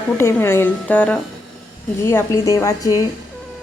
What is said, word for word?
कुठे मिळेल? तर जी आपली देवाची